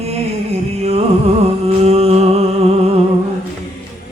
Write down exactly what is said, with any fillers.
ഏറിയോ